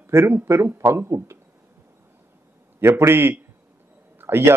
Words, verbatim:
பெரும் பெரும் பங்குண்டு. எப்படி ஐயா